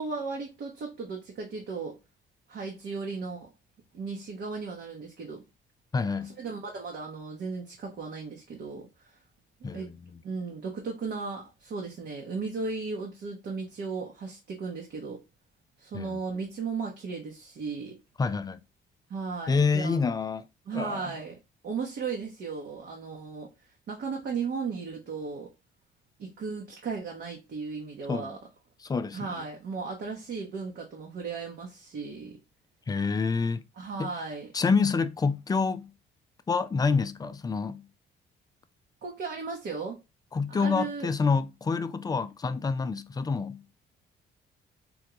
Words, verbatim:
ここは割とちょっとどっちかっていうと、ハイチ寄りの西側にはなるんですけど、はいはい。それでもまだまだあの全然近くはないんですけど、え、えうん、独特な、そうですね、海沿いをずっと道を走っていくんですけど、そー、えの道もまあ綺麗ですし、はいはいはい。はい。で、えー、いいあなはい。面白いですよ。あの、なかなか日本にいると行く機会がないっていう意味でそう、は、そうですね。はい。もう新しい文化とも触れ合えますし、へえ。え、はい。ちなみにそれ国境はないんですか？その、根拠ありますよ。国境あがあって、る、その、越えることは簡単なんですか？それとも、